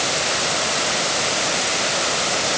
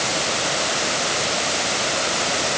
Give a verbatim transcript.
(no speech)